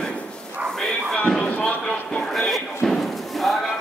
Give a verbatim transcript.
Venga a nosotros tu reino.